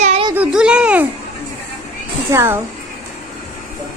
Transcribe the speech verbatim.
जा रहे हो दूध ले जाओ।